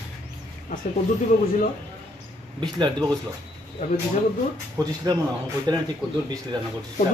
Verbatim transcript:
আজকে কদ্দুর দিব কইছিল বিশ লিটার দিব কইছিল এবার দিছে কদ্দুর পঁচিশ লিটার মনে হয় কইতে না ঠিক কদ্দুর বিশ লিটার না পঁচিশ